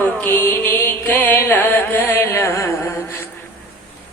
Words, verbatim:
लागला